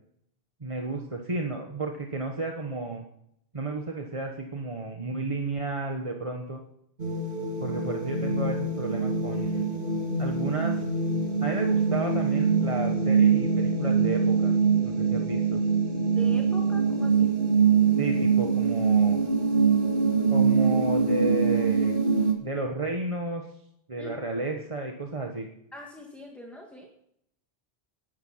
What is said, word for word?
Me gusta, sí, no, porque que no sea como, no me gusta que sea así como muy lineal de pronto, porque por eso yo tengo a veces problemas con algunas, a mí me gustaba también las series y películas de época, no sé si has visto, ¿De época? ¿Cómo así? sí, tipo como, como de, de los reinos, de la ¿Mm? realeza y cosas así. Ah, sí, sí, entiendo, sí.